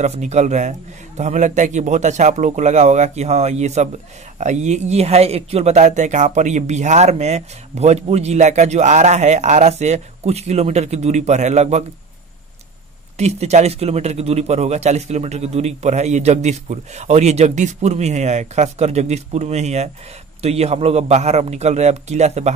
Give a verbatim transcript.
तरफ निकल रहे हैं। तो हमें लगता है कि बहुत अच्छा आप लोगों को लगा होगा कि हाँ ये सब ये ये है एक्चुअल बता देते हैं कहाँ पर। ये बिहार में भोजपुर जिला का जो आरा है, आरा से कुछ किलोमीटर की दूरी पर है, लगभग तीस से चालीस किलोमीटर की दूरी पर होगा, चालीस किलोमीटर की दूरी पर है ये जगदीशपुर। और ये जगदीशपुर में ही है, खासकर जगदीशपुर में ही है। तो ये हम लोग अब बाहर अब निकल रहे हैं, अब किला से बाहर